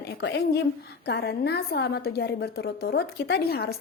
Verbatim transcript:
ekoenzim karena selama tujuh hari berturut-turut kita diharus